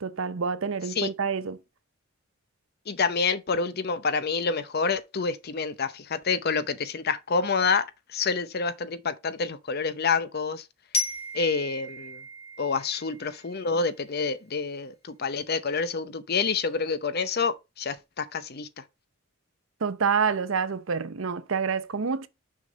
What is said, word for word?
total, voy a tener en Sí, cuenta eso. y también, por último, para mí lo mejor, tu vestimenta. Fíjate con lo que te sientas cómoda. Suelen ser bastante impactantes los colores blancos em, o azul profundo, depende de, de tu paleta de colores según tu piel, y yo creo que con eso ya estás casi lista. Total, o sea, súper, no, te agradezco mucho.